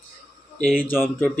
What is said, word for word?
এই যন্ত্রটি